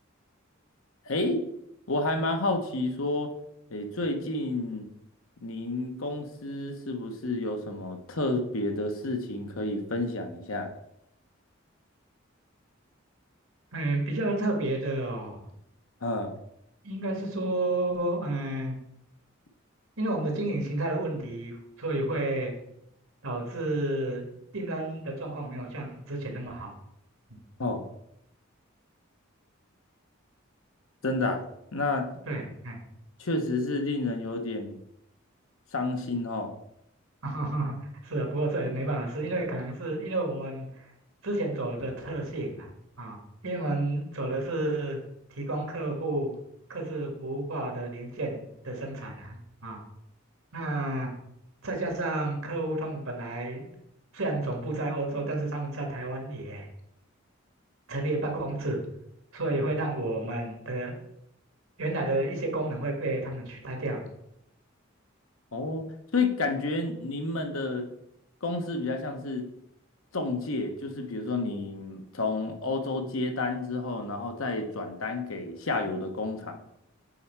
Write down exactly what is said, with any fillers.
诶，我还蛮好奇说，诶，最近您公司是不是有什么特别的事情可以分享一下？嗯，比较特别的哦，嗯，应该是说，嗯，因为我们的经营形态的问题，所以会导致订单的状况没有像之前那么好。哦，真的啊那对，哎，确实是令人有点伤心哦。是的，不过这也没办法，是因为可能是因为我们之前走的特性啊，啊，因为我们走的是提供客户客制服务化的零件的生产啊，啊。那再加上客户他们本来虽然总部在欧洲，但是他们在台湾也成立办公室，所以会让我们的原来的一些功能会被他们取代掉。哦，所以感觉你们的公司比较像是中介，就是比如说你从欧洲接单之后，然后再转单给下游的工厂。